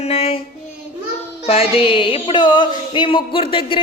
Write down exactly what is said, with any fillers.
ఉన్నాయి? పది. ఇప్పుడు మీ ముగ్గురు దగ్గర